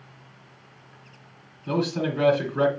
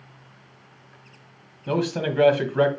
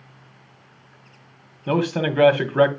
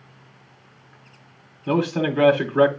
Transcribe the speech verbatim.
No stenographic record